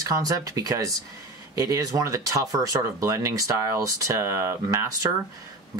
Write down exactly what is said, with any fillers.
concept because it is one of the tougher sort of blending styles to master,